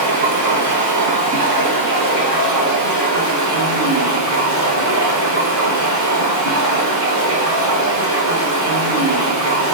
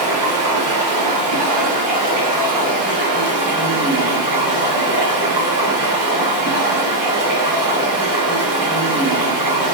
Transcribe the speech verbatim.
(no speech)